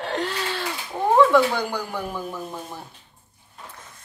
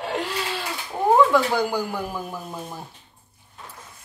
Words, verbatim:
โอ้ยเบิ่งเบิ่งเบิ่งเบิ่งเบิ่งเบิ่งเบิ่ง